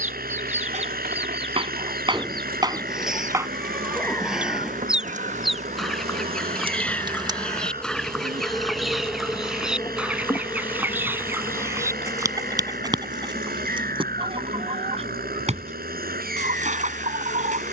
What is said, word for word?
(no speech)